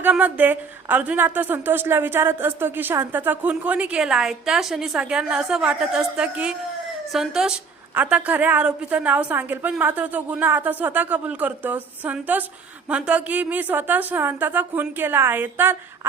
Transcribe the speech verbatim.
मध्ये अर्जुन आता संतोषला विचारत असतो की शांताचा खून कोणी केला आहे. त्या क्षणी सगळ्यांना असं वाटत असतं की संतोष आता खऱ्या आरोपीचं नाव सांगेल, पण मात्र तो गुन्हा आता स्वतः कबूल करतो. संतोष म्हणतो की मी स्वतः शांताचा खून केला आहे. तर